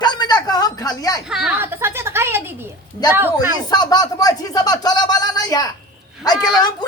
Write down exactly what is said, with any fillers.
कल में जाकर हम खा लिया। हाँ तो सच्चे तो कहिए दीदी। देखो ये सब बात बैठी सब चले वाला नहीं है।